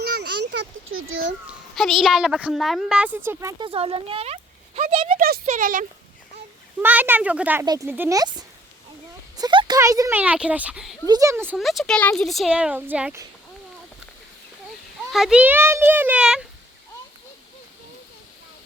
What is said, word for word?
En tatlı çocuğum. Hadi ilerle bakalım Nermin. Ben sizi çekmekte zorlanıyorum. Hadi evi gösterelim. Evet. Madem o kadar beklediniz. Evet. Sakın kaydırmayın arkadaşlar. Videonun sonunda çok eğlenceli şeyler olacak. Evet. Evet. Hadi ilerleyelim.